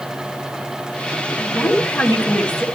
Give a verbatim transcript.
How do you